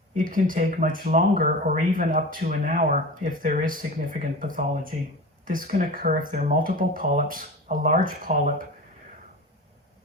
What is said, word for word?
It can take much longer or even up to an hour if there is significant pathology. This can occur if there are multiple polyps, a large polyp,